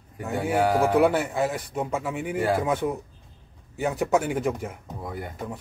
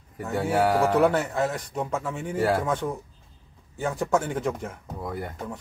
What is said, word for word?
videonya. Nah, ini kebetulan A L S dua empat enam ini, ya. Termasuk yang cepat ini ke Jogja. Oh iya. Termasuk